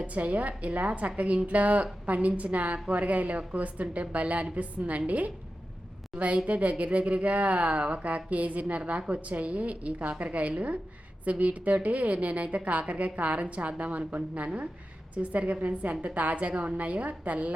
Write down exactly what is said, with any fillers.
వచ్చాయో ఇలా చక్కగా ఇంట్లో పండించిన కూరగాయలు కోస్తుంటే భలే అనిపిస్తుందండి. ఇవైతే దగ్గర దగ్గరగా ఒక కేజీన్నర దాకా వచ్చాయి ఈ కాకరకాయలు. సో వీటితోటి నేనైతే కాకరకాయ కారం చేద్దాం అనుకుంటున్నాను. చూస్తారు కదా ఫ్రెండ్స్ ఎంత తాజాగా ఉన్నాయో, తెల్ల